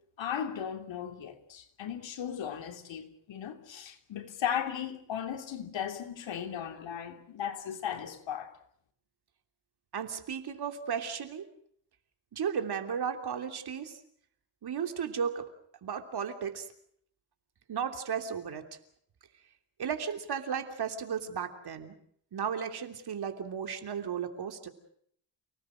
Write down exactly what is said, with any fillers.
I don't know yet, and it shows honesty, you know. But sadly, honesty doesn't train online. That's the saddest part. And speaking of questioning, do you remember our college days? We used to joke ab- about politics, not stress over it. Elections felt like festivals back then. Now elections feel like emotional roller coaster.